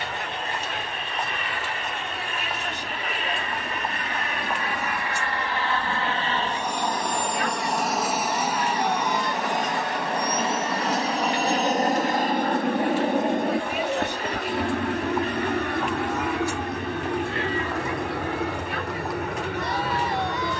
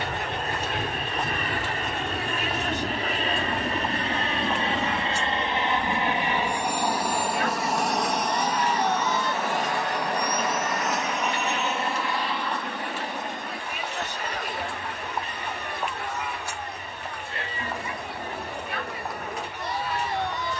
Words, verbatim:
(no speech)